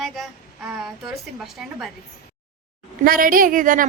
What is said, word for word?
ಈಗ ತೋರಿಸ್ತೀನಿ bus stand ಬರ್ರಿ. ನಾ ರೆಡಿ ಆಗಿದ್ದಾನೆ.